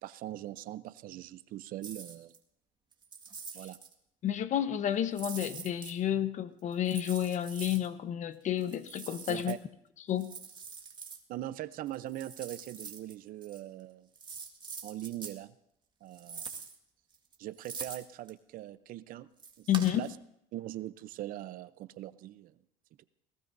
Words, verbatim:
Parfois, on joue ensemble, parfois, je joue tout seul. euh, voilà. Mais je pense que vous avez souvent des, des jeux que vous pouvez jouer en ligne, en communauté ou des trucs comme ça. Je me Ouais. connais pas trop. Non, mais en fait, ça m'a jamais intéressé de jouer les jeux euh, en ligne, là. Euh, je préfère être avec euh, quelqu'un sur Mhm. place, sinon jouer tout seul euh, contre l'ordi, euh, c'est tout.